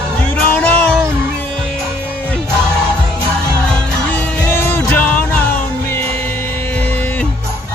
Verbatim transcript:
You don't own me. You don't own me.